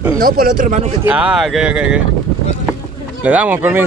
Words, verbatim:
No, por el otro hermano que tiene. Ah, ok, ok, ok. Le damos permiso.